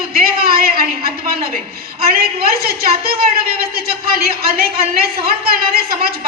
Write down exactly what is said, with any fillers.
देह आहे आणि आत्मा नव्हे. अनेक वर्ष चातुर्वर्ण व्यवस्थेच्या खाली अनेक अन्याय सहन करणारे समाज